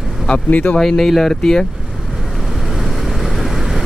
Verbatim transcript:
अपनी तो भाई नहीं लहरती है।